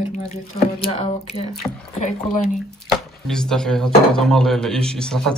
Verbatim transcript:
مادة ولا أوكي كأي كولاني بيزدغي هتو هذا مالي لإيش إسرحت